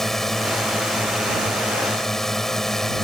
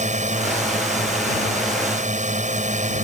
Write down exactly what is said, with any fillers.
(no speech)